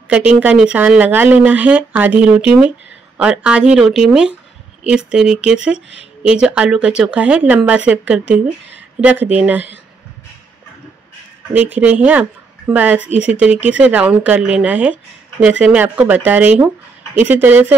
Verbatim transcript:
Cutting का निशान लगा लेना है आधी रोटी में, और आधी रोटी में इस तरीके से ये जो आलू का चोखा है लंबा शेप करते हुए रख देना है। देख रहे हैं आप, बस इसी तरीके से राउंड कर लेना है जैसे मैं आपको बता रही हूँ। इसी तरह से